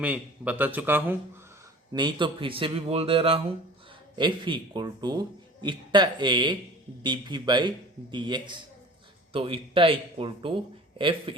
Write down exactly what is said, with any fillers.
में बता चुका हूँ, नहीं तो फिर से भी बोल दे रहा हूँ, F equal to इट्टा A D we by D x. तो इट्टा इक्वल टू एफ